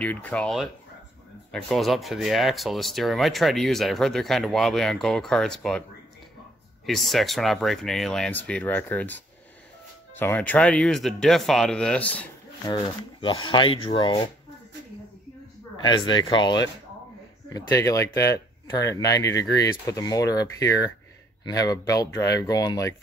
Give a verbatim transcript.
you'd call it, that goes up to the axle, the steer. We might try to use that. I've heard they're kind of wobbly on go-karts, but he's six. We're not breaking any land speed records. So I'm going to try to use the diff out of this, or the hydro, as they call it. I'm going to take it like that, turn it ninety degrees, put the motor up here, and have a belt drive going like